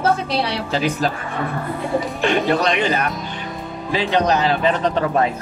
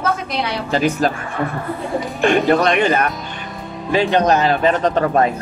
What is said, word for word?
Bakit ngayon ayaw? Charis lang. Joke lang yun, ha? Hindi, joke lang, ano, pero tatrabahin.